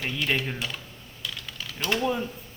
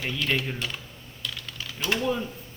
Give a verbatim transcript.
네, 이 레귤러. 요건